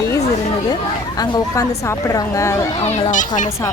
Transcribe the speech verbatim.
Space இருந்தது. அங்கே உட்காந்து சாப்பிட்றவங்க அவங்களாம் உட்காந்து சாப்பிட்டு